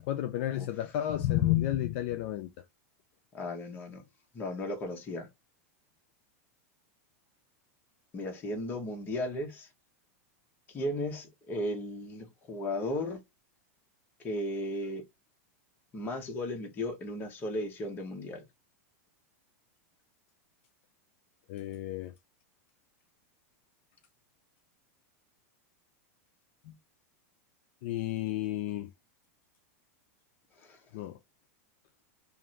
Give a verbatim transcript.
Cuatro penales atajados en el Mundial de Italia noventa. Ah, no, no, no, no lo conocía. Mira, siguiendo mundiales, ¿quién es el jugador que más goles metió en una sola edición de mundial? Eh, y... No.